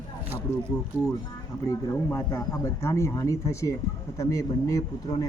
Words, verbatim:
આપણું ગોકુળ, આપણી ગૌ માતા, આ બધાની હાનિ થશે તો તમે બંને પુત્રોને